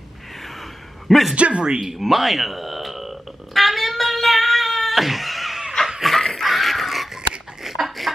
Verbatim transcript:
Miss Jeffrey Maya. I'm in Milan.